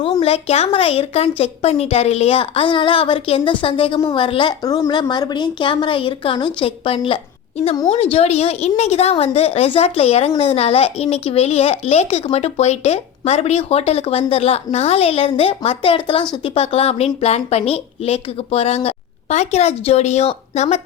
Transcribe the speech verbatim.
ரூமில் கேமரா இருக்கான்னு செக் பண்ணிட்டார் இல்லையா, அதனால் அவருக்கு எந்த சந்தேகமும் வரல. ரூமில் மறுபடியும் கேமரா இருக்கான்னு செக் பண்ணல. இந்த மூணு ஜோடியும் இன்றைக்கி தான் வந்து ரெசார்ட்டில் இறங்குனதுனால இன்றைக்கி வெளியே லேக்குக்கு மட்டும் போயிட்டு மறுபடியும் ஹோட்டலுக்கு வந்துடலாம், நாளையிலேருந்து மற்ற இடத்தெல்லாம் சுற்றி பார்க்கலாம் அப்படின்னு பிளான் பண்ணி லேக்குக்கு போகிறாங்க. பாக்கியராஜ் ஜோடியும் நம்ம